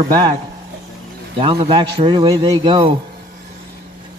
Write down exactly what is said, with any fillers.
Back. Down the back straightaway they go.